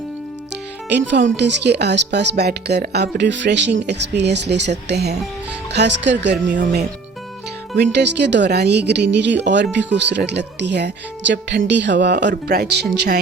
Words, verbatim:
इन fountains के आसपास बैठकर आप रिफ्रेशिंग एक्सपीरियंस ले सकते हैं, खासकर गर्मियों में। विंटर्स के दौरान ये ग्रीनरी और भी खूबसूरत लगती है जब ठंडी हवा और ब्राइट सनशाइन